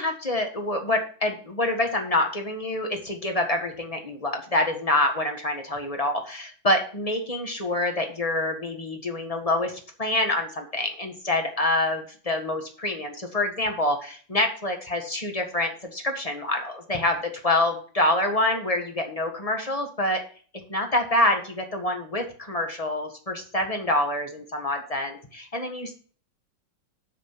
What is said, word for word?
have to what what ad what advice I'm not giving you is to give up everything that you love. That is not what I'm trying to tell you at all. But making sure that you're maybe doing the lowest plan on something instead of the most premium. So for example, Netflix has two different subscription models. They have the twelve dollars one where you get no commercials, but it's not that bad if you get the one with commercials for seven dollars in some odd cents. And then you